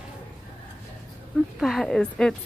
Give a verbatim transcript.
That is it.